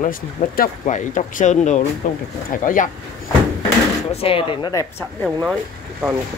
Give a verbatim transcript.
nó, nó chóc vảy chóc sơn đồ luôn, không phải có dập. Có xe thì nó đẹp sẵn thì không nói, còn